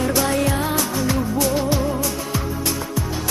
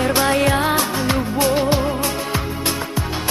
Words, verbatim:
Первая любовь.